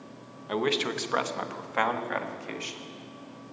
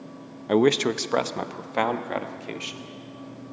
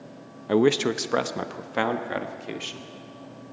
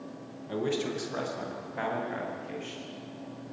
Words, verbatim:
I wish to express my profound gratification